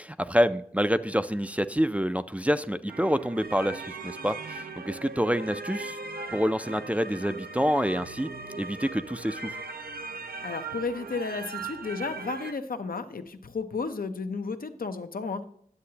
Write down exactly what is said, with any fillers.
Après, malgré plusieurs initiatives, heu, l'enthousiasme, il peut retomber par la suite, n'est-ce pas? Donc est-ce que tu aurais une astuce pour relancer l'intérêt des habitants et ainsi éviter que tout s'essouffle? Alors, pour éviter les lassitudes, déjà, varie les formats et puis propose de nouveautés de temps en temps, hein.